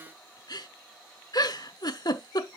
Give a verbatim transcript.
(no speech)